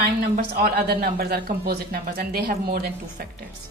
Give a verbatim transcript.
prime numbers, all other numbers are composite numbers and they have more than two factors.